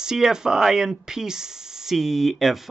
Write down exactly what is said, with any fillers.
C F I and P C F